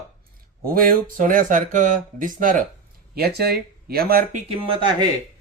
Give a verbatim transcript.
हुबेहूब सोन्यासारखं दिसणार याची एम आर पी किंमत आहे